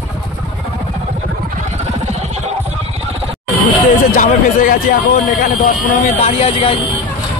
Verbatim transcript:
ঘুরতে এসে জামে ফেসে গেছি, এখন এখানে দশ পনেরো মিনিট দাঁড়িয়ে আছি গাইজ।